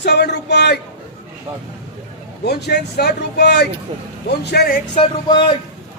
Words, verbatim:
सत्तावन्न रुपये, दोनशे साठ रुपये, दोनशे एकसष्ट रुपये.